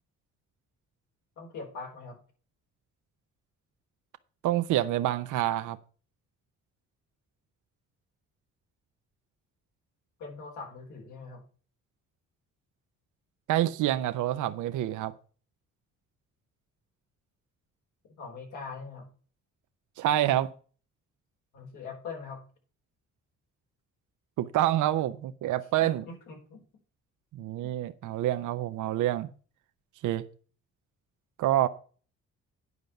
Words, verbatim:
ต้องเสียบปลั๊กไหมครับต้องเสียบในบางคาครับเป็นโทรศัพท์มือถือใช่ไหมครับใกล้เคียงกับโทรศัพท์มือถือครับเป็นของอเมริกาใช่ไหมครับใช่ครับมันคือแอปเปิลครับ ถูกต้องครับผมคือแอปเปิลนี่เอาเรื่องครับผมเอาเรื่องโอเคก็